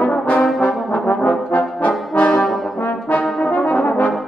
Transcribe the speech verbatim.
(no speech)